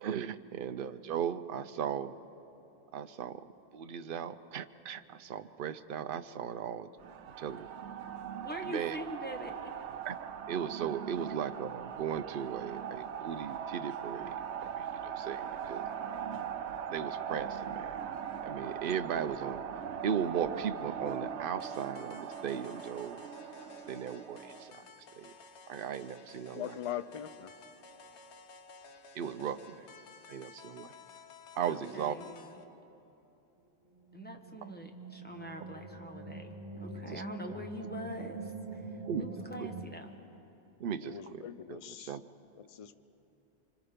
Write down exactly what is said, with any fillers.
And uh, Joe, I saw I saw booties out, I saw breast out, I saw it all, Joe. I'm telling you, Where you man, seen that at? it was so it was like uh going to a a booty titty parade. I mean, you know what I'm saying? Because they was prancing, man. I mean, everybody was on. It was more people on the outside of the stadium, Joe, than there were inside the stadium. I, I ain't never seen nothing like Parking it. lot pimping. It was rough, man. I ain't never seen nothing like it. I was exhausted. Okay. Not too much on our black holiday. Let me Okay, I just don't know where you was. let me It was just quit. classy though. Let me just That's quit regular. because Michelle. That's just